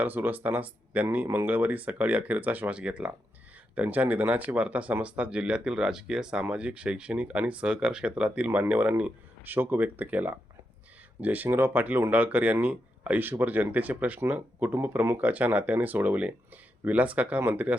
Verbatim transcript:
उपचार सुरू असतानाच त्यांनी मंगळवारी सकाळी अखेरचा श्वास घेतला। त्यांच्या निधनाची वार्ता समजताच जिल्ह्यातील राजकीय, सामाजिक, शैक्षणिक आणि सहकार क्षेत्रातील मान्यवरांनी शोक व्यक्त केला। जयसिंगराव पाटील उंडाळकर यांनी आयुष्यभर जनतेचे प्रश्न कुटुंब प्रमुखाच्या नात्याने सोडवले। विलास काका मंत्री